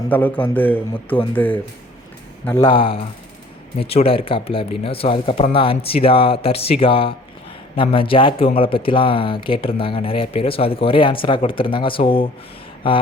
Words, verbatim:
அந்தளவுக்கு வந்து முத்து வந்து நல்லா மெச்சூர்டாக இருக்காப்புல அப்படின்னு. ஸோ அதுக்கப்புறம் தான் அன்சிதா, தர்ஷிகா, நம்ம ஜாக் இவங்களை பற்றிலாம் கேட்டிருந்தாங்க நிறையா பேர். ஸோ அதுக்கு ஒரே ஆன்சராக கொடுத்துருந்தாங்க. ஸோ